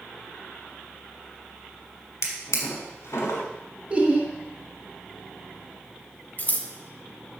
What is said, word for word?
(no speech)